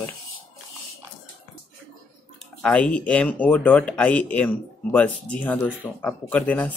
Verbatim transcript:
I M O dot I am बस, जी हाँ दोस्तों, आपको कर देना